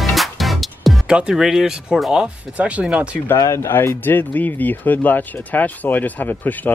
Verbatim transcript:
Got the radiator support off. It's actually not too bad. I did leave the hood latch attached, so I just have it pushed up.